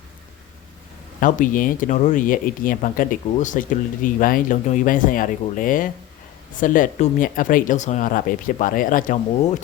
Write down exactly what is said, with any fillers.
နောက်ပြီးရင်ကျွန်တော်တို့ရဲ့ A T M ဘဏ်ကတ်တွေကို security ဘိုင်းလုံခြုံရေးဘိုင်းဆိုင်ရာတွေကိုလည်းဆက်လက်တိုးမြင့် upgrade လုပ်ဆောင်ရတာပဲဖြစ်ပါတယ်အဲ့ဒါကြောင့်မို့